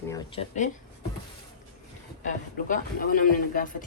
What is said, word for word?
Ni hojjedhe dhugaa nama namni nagaafate